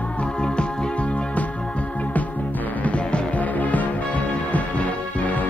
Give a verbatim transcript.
(no speech)